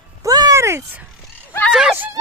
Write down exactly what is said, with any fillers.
Перець! Це ж